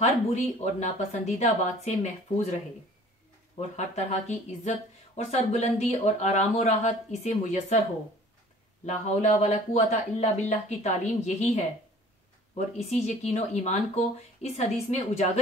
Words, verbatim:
हर बुरी और नापसंदीदा बात से महफूज रहे और हर तरह की इज्जत और सरबुलंदी और आराम और राहत इसे मुयस्सर हो। ला हौला वला कुव्वता इल्ला बिल्लाह की तालीम यही है और इसी यकीनो ईमान को इस हदीस में उजागर